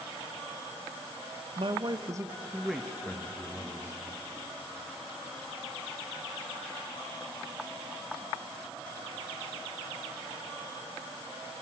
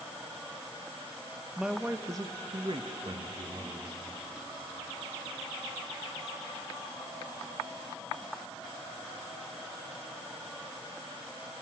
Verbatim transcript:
My wife is a great friend, Your Majesty.